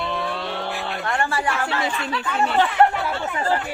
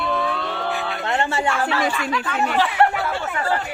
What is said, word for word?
Para malaman. Sini, sini, sini. Tapos sasabihin.